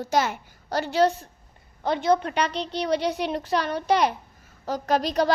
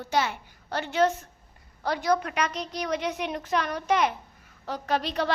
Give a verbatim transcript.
होता है और जो और जो पटाखे की वजह से नुकसान होता है और कभी कभार